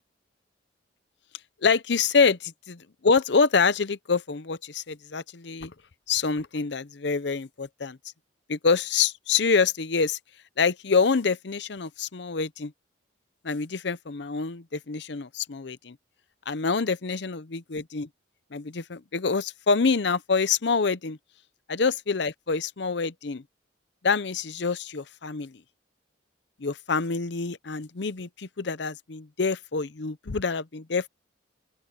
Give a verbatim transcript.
Like you said, th- what what I actually got from what you said is actually something that's very very important, because seriously, yes, like your own definition of small wedding might be different from my own definition of small wedding, and my own definition of big wedding might be different. Because for me now, for a small wedding, I just feel like for a small wedding, that means it's just your family, your family, and maybe people that has been there for you, people that have been there